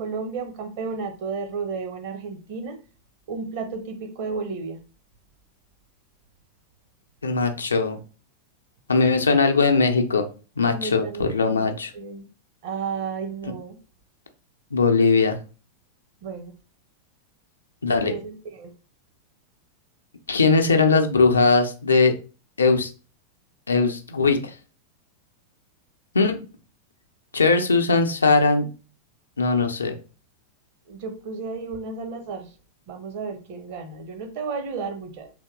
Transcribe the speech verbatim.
Colombia, un campeonato de rodeo en Argentina, un plato típico de Bolivia. Macho. A mí me suena algo de México. A mí Macho, por lo también. macho. Sí. Ay, no. Bolivia. Bueno, tiene Dale. sentido. ¿Quiénes eran las brujas de Eus Eustwick? ¿Mm? Cher, Susan, Sarah. No, no sé. Yo puse ahí unas al azar. Vamos a ver quién gana. Yo no te voy a ayudar, muchacho.